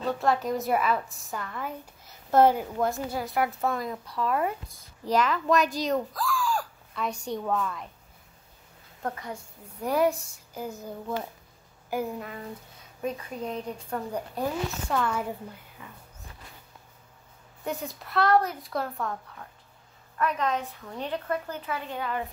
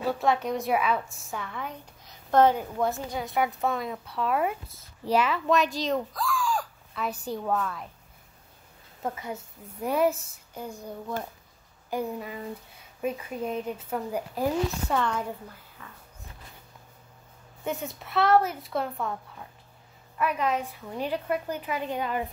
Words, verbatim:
looked like it was your outside, but it wasn't, and it started falling apart. Yeah? Why'd you? I see why. Because this is a, what is an island recreated from the inside of my house. This is probably just going to fall apart. Alright guys, we need to quickly try to get out of here.